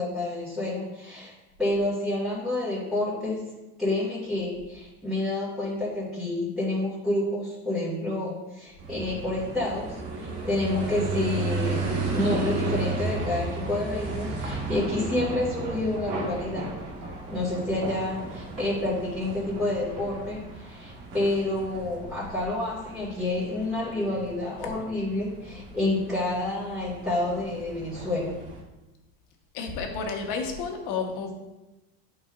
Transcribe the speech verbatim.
sacar el sueño. Pero si hablando de deportes, créeme que me he dado cuenta que aquí tenemos grupos, por ejemplo, eh, por estados, tenemos que si nombres diferentes de cada equipo de béisbol, y aquí siempre ha surgido una rivalidad. No sé si allá eh, practiquen este tipo de deporte, pero acá lo hacen, aquí hay una rivalidad horrible en cada estado de, de Venezuela. ¿Es por el béisbol o, o